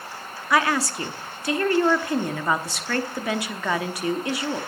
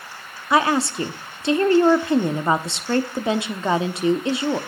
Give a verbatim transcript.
I ask you to hear your opinion about the scrape the bench have got into is yours.